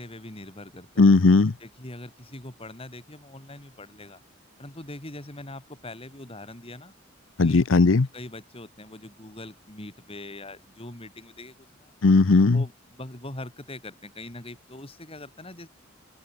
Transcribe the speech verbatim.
पे भी निर्भर करता है। हुँ, हुँ। देखिए, अगर किसी को पढ़ना है, देखिए वो ऑनलाइन भी पढ़ लेगा। परंतु देखिए, जैसे मैंने आपको पहले भी उदाहरण दिया ना हाँ कि जी, हाँ जी। कई बच्चे होते हैं, वो जो गूगल मीट पे या ज़ूम मीटिंग में देखिए कुछ ना, हुँ, हुँ। वो ब वो हरकतें करते हैं कहीं न कहीं। तो उससे क्या करता है ना, जैसे